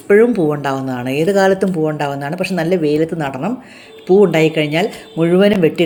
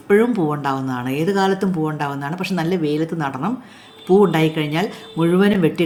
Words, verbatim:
എപ്പോഴും പൂവുണ്ടാകുന്നതാണ്, ഏത് കാലത്തും പൂവുണ്ടാകുന്നതാണ്. പക്ഷെ നല്ല വെയിലത്ത് നടണം. പൂ ഉണ്ടായിക്കഴിഞ്ഞാൽ മുഴുവനും വെട്ടി